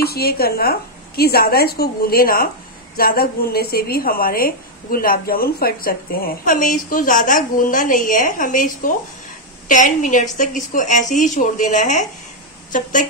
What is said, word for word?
ये करना कि ज्यादा इसको गूंदे ना, ज्यादा गूंदने से भी हमारे गुलाब जामुन फट सकते हैं। हमें इसको ज्यादा गूंदना नहीं है, हमें इसको टेन मिनट्स तक इसको ऐसे ही छोड़ देना है, जब तक